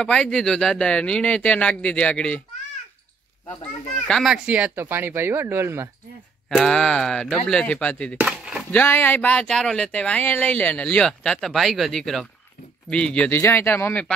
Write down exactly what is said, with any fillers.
પાઈ દીધો દાદા નિર્ણય તે નાખી દીધી આગળ કામાક્ષી આજ તો પાણી પાયું ડોલ માં હા ડબલે થી પાતી હતી જો અહીંયા બા ચારો લેતા અહીંયા લઈ લે ને લ્યો જાતા ભાઈ ગયો દીકરો બી ગયો તી જ્યાં તાર મમ્મી